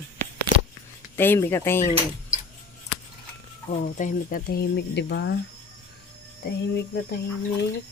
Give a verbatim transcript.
Tahimik na tahimik. Oh, tahimik na tahimik, di ba? Tahimik na tahimik.